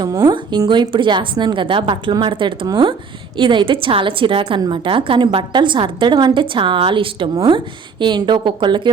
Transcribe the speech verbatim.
ఇంకో ఇప్పుడు చేస్తున్నాను కదా బట్టలు మడతెడతాము. ఇదైతే చాలా చిరాకు అనమాట. కానీ బట్టలు సర్దడం అంటే చాలా ఇష్టము. ఏంటో ఒక్కొక్కళ్ళకి